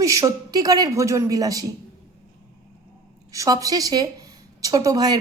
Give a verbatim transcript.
সত্যিকারের ভোজন বিলাসী। সবশেষে ছোট ভাইয়ের